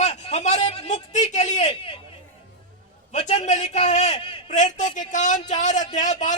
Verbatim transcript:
हमारे मुक्ति के लिए वचन में लिखा है, प्रेरितों के काम चार अध्याय बारह